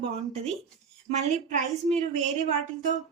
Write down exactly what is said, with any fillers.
బాగుంటుంది. మళ్ళీ ప్రైస్ మీరు వేరే వాటితో